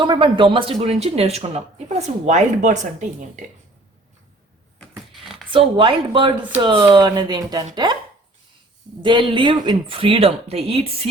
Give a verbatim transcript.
ఇప్పుడు మనం డొమెస్టిక్ గురించి నేర్చుకున్నాం. ఇప్పుడు అసలు వైల్డ్ బర్డ్స్ అంటే ఏంటి? సో వైల్డ్ బర్డ్స్ అనేది ఏంటంటే they live in freedom, they eat